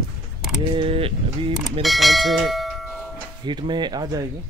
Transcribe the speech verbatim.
ये अभी मेरे ख्याल से हीट में आ जाएगी।